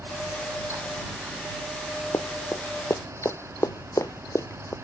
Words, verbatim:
(no speech)